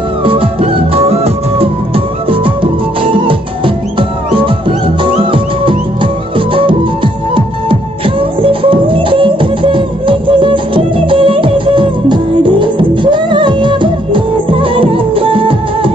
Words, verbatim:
(no speech)